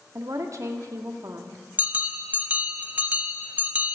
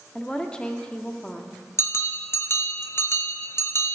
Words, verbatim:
and what a change he will find.